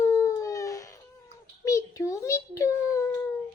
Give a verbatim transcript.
Mithu Mithu